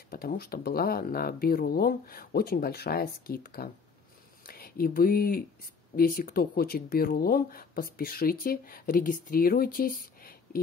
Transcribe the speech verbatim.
потому что была на Бирулон очень большая скидка. И вы, если кто хочет Бирулон, поспешите, регистрируйтесь.